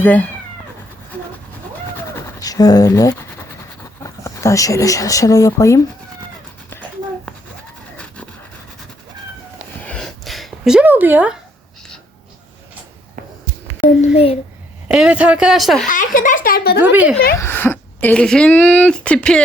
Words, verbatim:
de şöyle hatta şöyle şöyle, şöyle yapayım. Güzel oldu ya. Evet arkadaşlar. Arkadaşlar bana bakın. Elif'in tipi.